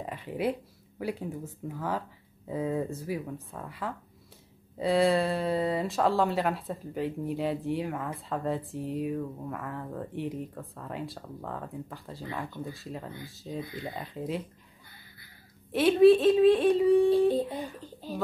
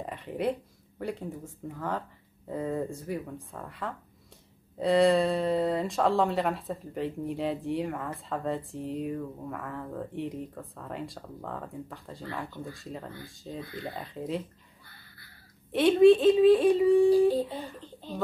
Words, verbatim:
اخره، ولكن دوزت نهار زويون الصراحه. ان شاء الله ملي غنحتفل بعيد ميلادي مع صحاباتي ومع ايريك وساره ان شاء الله غادي نبارطاجي معكم داكشي اللي غنوجد الى اخره. اي لوي اي لوي اي لوي